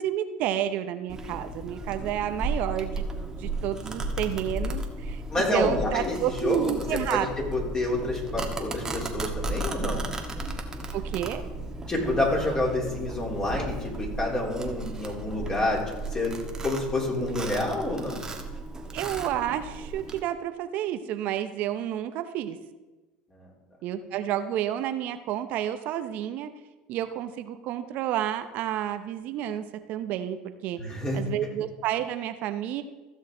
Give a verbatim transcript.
cemitério na minha casa. Minha casa é a maior de de todos os terrenos, Mas é então tá online esse todo jogo? Você pode, enterrado. tipo, ter outras pa outras pessoas também ou não? O quê? Tipo, dá pra jogar o The Sims online, tipo, e cada um em algum lugar, tipo, ser como se fosse o mundo real ou não? Eu acho que dá pra fazer isso, mas eu nunca fiz. Ah, tá. Eu só jogo eu na minha conta, eu sozinha, e eu consigo controlar a vizinhança também, porque às vezes os pais da minha família